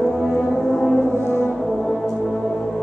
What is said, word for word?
(no speech)